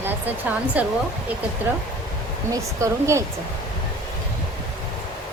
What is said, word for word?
असं छान सर्व एकत्र मिक्स करून घ्यायचं.